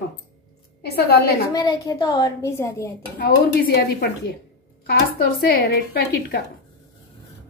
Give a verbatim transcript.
ऐसा डाल लेना। इसमें रखे तो और भी ज्यादा आती है, और भी ज्यादा पड़ती है, खास तौर से रेड पैकेट का।